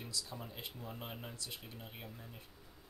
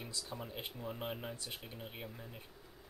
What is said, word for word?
Dings kann man echt nur neunundneunzig regenerieren, mehr nicht.